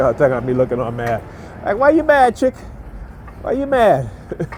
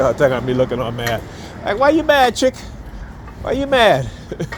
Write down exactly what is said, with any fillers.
They're gonna be looking all mad. Like, why you mad, chick? Why you mad?